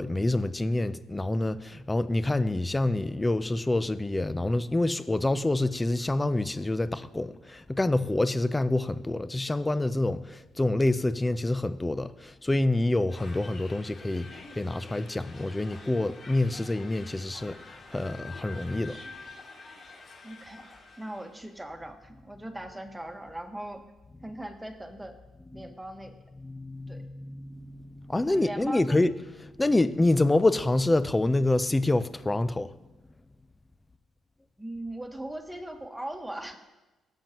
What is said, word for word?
没什么经验，然后呢，然后你看你像你又是硕士毕业，然后呢，因为我知道硕士其实相当于其实就是在打工，干的活其实干过很多了，这相关的这种这种类似的经验其实很多的，所以你有很多很多东西可以可以拿出来讲，我觉得你过面试这一面其实是呃很容易的。OK，那我去找找看，我就打算找找，然后看看再等等联邦那边。对。啊，那你那你可以，那你你怎么不尝试着投那个 City of Toronto？ 嗯，我投过 City of Ottawa。